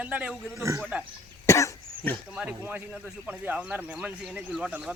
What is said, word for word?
અંદાડે એવું કીધું તો ગોડા તમારી કુવાસી ન તો શું પણ જે આવનાર મહેમાન છે એને જ લોટ હલવા